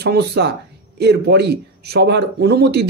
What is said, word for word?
সমস্যা এরপরই সভার অনুমতি